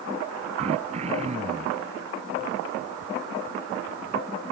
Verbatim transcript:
(no speech)